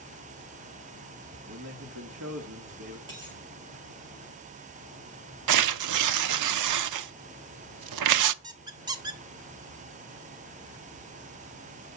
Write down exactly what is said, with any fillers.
when they had been chosen, they